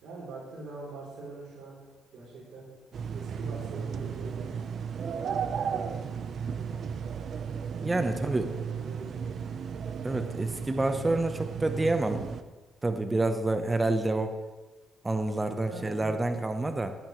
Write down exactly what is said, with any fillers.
Yani baktığın zaman Barcelona şu an gerçekten eski Barcelona. Yani tabii evet eski Barcelona çok da diyemem. Tabii biraz da herhalde o anılardan şeylerden kalma da.